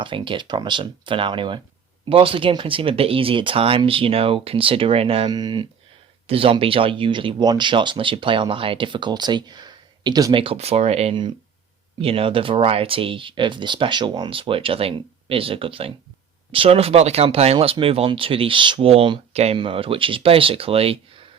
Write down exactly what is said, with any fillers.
I think it's promising, for now anyway. Whilst the game can seem a bit easy at times, you know, considering um, the zombies are usually one-shots unless you play on the higher difficulty, it does make up for it in, you know, the variety of the special ones, which I think is a good thing. So enough about the campaign, let's move on to the Swarm game mode, which is basically